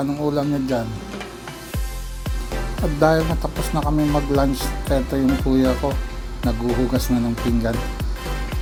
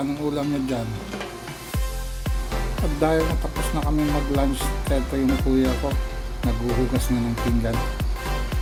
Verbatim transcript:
Anong ulam niya dyan? At dahil natapos na kami mag lunch, eto yung kuya ko naghuhugas na ng pinggan.